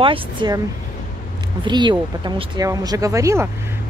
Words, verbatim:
попасть в Рио, потому что я вам уже говорила,